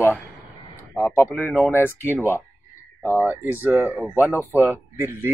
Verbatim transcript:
uh, popularly known as quinoa, uh, is uh, one of uh, the